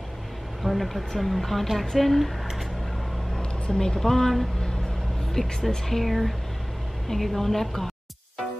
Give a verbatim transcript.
We're gonna put some contacts in, some makeup on, fix this hair, and get going to Epcot.